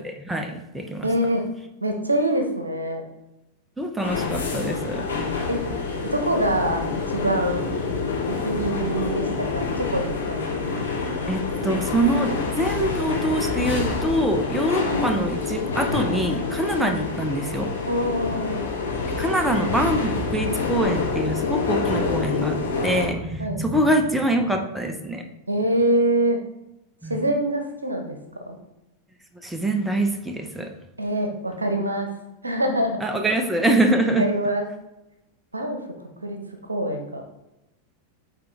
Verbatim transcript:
で、はい、行ってきました。えー、めっちゃいいですね。超楽しかったです。え、どこが一番いいでしたか？どこですか？えっと、その全部を通して言うと、ヨーロッパの一後にカナダに行ったんですよ。カナダのバンフ国立公園っていうすごく大きな公園があって、はい。そこが一番良かったですね。えー、自然が好きなんですか？そう自然大好きです。えー、わかります。あ、わかります わかります。バンフ国立公園か。